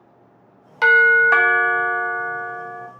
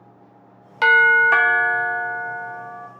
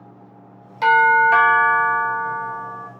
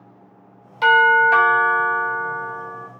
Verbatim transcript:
(no speech)